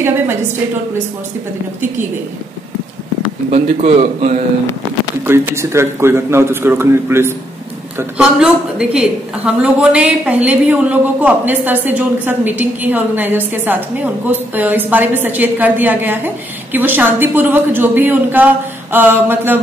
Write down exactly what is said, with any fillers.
में मजिस्ट्रेट और police force की प्रतिनियुक्ति की गई है। बंदी को कोई किसी तरह की कोई घटना हो तो उसको रोकने की पुलिस हम लोग देखिए, हम लोगों ने पहले भी उन लोगों को अपने स्तर से जो उनके साथ मीटिंग की है ऑर्गेनाइजर्स के साथ में, उनको इस बारे में सचेत कर दिया गया है कि वो शांतिपूर्वक जो भी उनका आ, मतलब